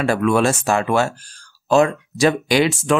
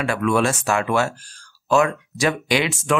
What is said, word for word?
W वाला start हुआ है, और जब एड्स डॉट